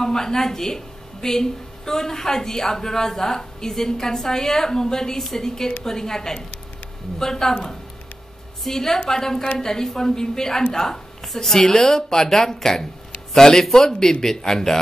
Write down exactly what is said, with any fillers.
Muhammad Najib bin Tun Haji Abdul Razak, izinkan saya memberi sedikit peringatan. Hmm. Pertama, sila padamkan telefon bimbit anda sekarang. Sila padamkan telefon bimbit anda